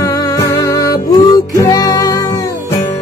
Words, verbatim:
bukan